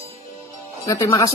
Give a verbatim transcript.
Oke, terima kasih.